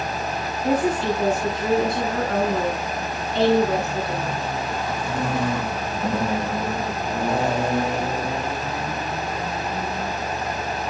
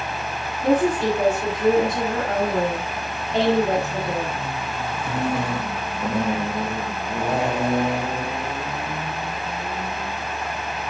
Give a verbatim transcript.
Missus Eagles withdrew into her own room. Amy went to the door.